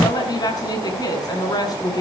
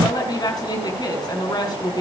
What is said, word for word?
They'll let you vaccinate the kids, and the rest will be